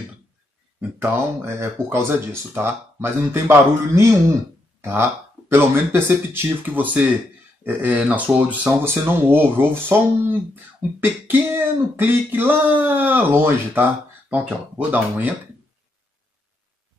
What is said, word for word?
Então, é por causa disso, tá? Mas não tem barulho nenhum, tá? Pelo menos perceptivo que você, é, é, na sua audição, você não ouve. Ouve só um, um pequeno clique lá longe, tá? Então aqui, ó, vou dar um enter.